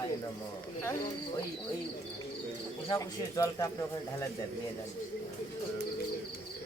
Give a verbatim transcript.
ওই ওই কোষাকুষির জলটা আপনি ওখানে ঢালার দেন, নিয়ে যান।